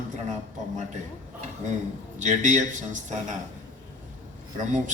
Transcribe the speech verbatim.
આમંત્રણ આપવા માટે હું જેડીએફ સંસ્થાના પ્રમુખ